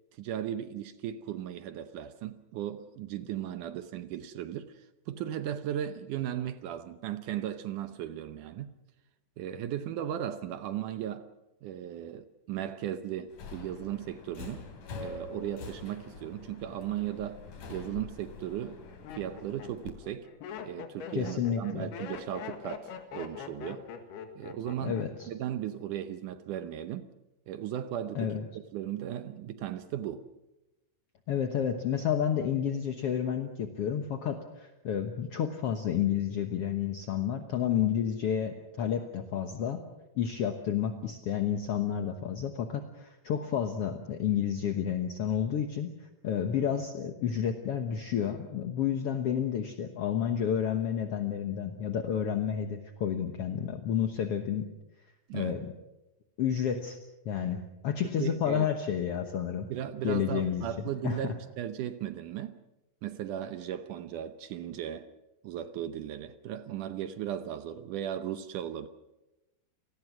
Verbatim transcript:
ticari bir ilişki kurmayı hedeflersin. O ciddi manada seni geliştirebilir. Bu tür hedeflere yönelmek lazım. Ben kendi açımdan söylüyorum yani. E, hedefim de var aslında. Almanya e, merkezli bir yazılım sektörünü e, oraya taşımak istiyorum. Çünkü Almanya'da yazılım sektörü fiyatları çok yüksek. E, Türkiye'den belki beş altı kat olmuş oluyor. E, o zaman evet. neden biz oraya hizmet vermeyelim? E, uzak vadedeki evet. hedeflerimde bir tanesi de bu. Evet evet. Mesela ben de İngilizce çevirmenlik yapıyorum. Fakat e, çok fazla İngilizce bilen insan var. Tamam, İngilizceye talep de fazla. İş yaptırmak isteyen insanlar da fazla. Fakat çok fazla İngilizce bilen insan olduğu için e, biraz ücretler düşüyor. Bu yüzden benim de işte Almanca öğrenme nedenlerinden ya da öğrenme hedefi koydum kendime. Bunun sebebin evet. e, ücret. Yani açıkçası Peki, para her şey ya sanırım. Biraz, biraz daha farklı diller hiç tercih etmedin mi? Mesela Japonca, Çince, uzak doğu dilleri. Onlar gerçi biraz daha zor. Veya Rusça olabilir.